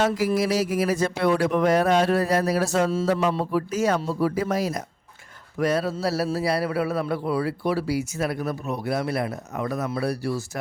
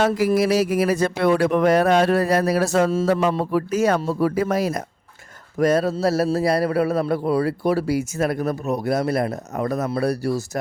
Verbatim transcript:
കിങ്ങിണിക്ക് ഇങ്ങനെ ചെപ്പ ഓടി. അപ്പോൾ വേറെ ആരും, ഞാൻ നിങ്ങളുടെ സ്വന്തം അമ്മുക്കുട്ടി അമ്മുക്കുട്ടി മൈന. വേറൊന്നല്ലെന്ന് ഞാനിവിടെ ഉള്ള നമ്മുടെ കോഴിക്കോട് ബീച്ചിൽ നടക്കുന്ന പ്രോഗ്രാമിലാണ്. അവിടെ നമ്മുടെ ജ്യൂസ്